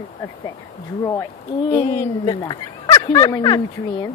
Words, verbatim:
effect. Draw in, in. healing nutrients.